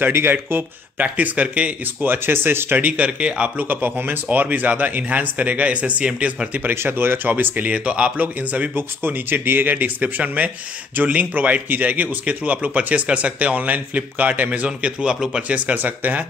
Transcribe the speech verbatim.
Study guide को practice करके, इसको अच्छे से स्टडी करके आप लोग का परफॉर्मेंस और भी ज़्यादा इन्हांस करेगा एसएससी एमटीएस भर्ती परीक्षा दो हज़ार चौबीस के लिए। तो आप लोग इन सभी बुक्स को नीचे दिए गए डिस्क्रिप्शन में जो लिंक प्रोवाइड की जाएगी उसके थ्रू आप लोग परचेस कर सकते हैं। ऑनलाइन फ्लिपकार्ट, अमेजोन के थ्रू आप लोग परचेस कर सकते हैं।